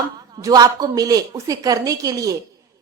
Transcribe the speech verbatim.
जो आपको मिले उसे करने के लिए